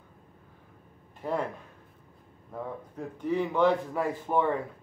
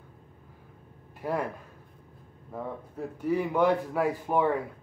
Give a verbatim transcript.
ten. No, fifteen. Well, this is nice flooring.